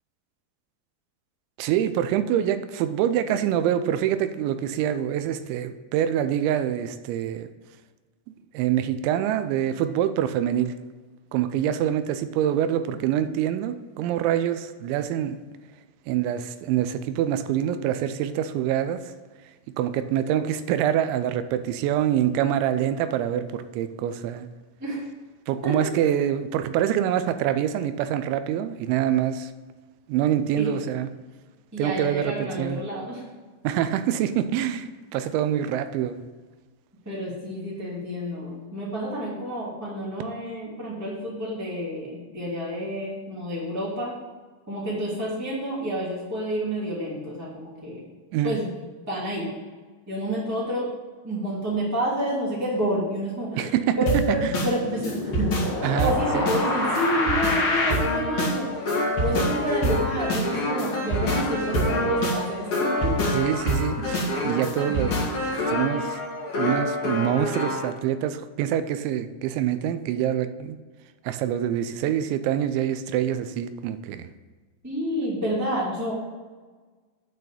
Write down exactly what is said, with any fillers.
Sí, por ejemplo, ya fútbol ya casi no veo, pero fíjate que lo que sí hago es este ver la liga de este eh, mexicana de fútbol, pero femenil. Como que ya solamente así puedo verlo porque no entiendo cómo rayos le hacen en las en los equipos masculinos para hacer ciertas jugadas y como que me tengo que esperar a, a la repetición y en cámara lenta para ver por qué cosa, por cómo es que, porque parece que nada más atraviesan y pasan rápido y nada más no lo entiendo, o Sí, sea, y tengo ya, que ya ver la llegaron al otro repetición. lado. Sí, pasa todo muy rápido. Pero sí, sí te entiendo. Me pasa también como cuando no ve, por ejemplo, el fútbol de, de allá de, como de Europa, como que tú estás viendo y a veces puede ir medio lento, o sea, como que, pues, Mm. van ahí. Y de un momento a otro, un montón de pases, no sé qué, gol. Y uno es como, pero, pero, pero, pues, ¿cómo Ajá, así? sí. Si te dicen, sí, no, mira, no te vayas, o es fuera de lugar, y uno es como, yo apenas estoy viendo los pases. Sí, sí, sí. Y ya todos los, son unos, unos monstruos atletas, quién sabe qué se, qué se meten, que ya la- hasta los de dieciséis diecisiete años ya hay estrellas así como que... Sí, verdad, yo